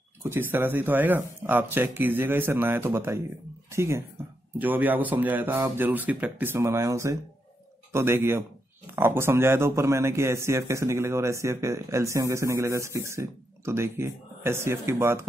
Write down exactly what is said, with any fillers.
कुछ इस तरह से ही तो आएगा, आप चेक कीजिएगा, इसे ना आए तो बताइए, ठीक है। जो अभी आपको समझाया था आप जरूर उसकी प्रैक्टिस में बनाए उसे। तो देखिए अब आपको समझाया था ऊपर मैंने कि एच सी एफ कैसे निकलेगा और H C F L C M कैसे निकलेगा इस फिक्स से। तो देखिए एच सी एफ की बात